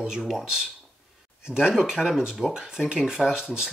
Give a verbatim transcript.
composer once. In Daniel Kahneman's book, Thinking Fast and Slow,